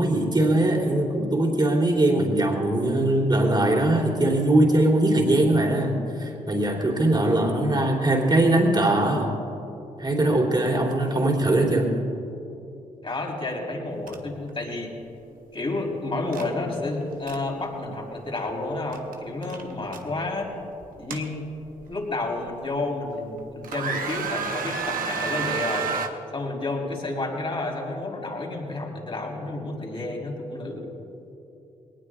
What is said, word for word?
Gì chơi á, tôi có chơi mấy game mặt dòng ờ, lợi lợi đó, chơi vui chơi không giết thời gian mà mà giờ kiểu cái lợi lợi nó ra thêm cái đánh cờ, thấy cái đó ok. Ông ông mới thử đó chưa? Đó đi chơi được mấy mùa rồi. Tôi- tại vì kiểu mỗi mùa nó sẽ ờ, bắt mình học lại từ đầu nữa không, kiểu nó mệt quá. Tự nhiên lúc đầu mình vô mình, mình chơi mình biết là mình biết tập chạy nó vậy rồi, xong mình vô mình cứ xoay quanh cái đó rồi xong cái mốt nó đổi cái mình phải học lại từ đầu, nó mất thời gian nó tôi cũng lười.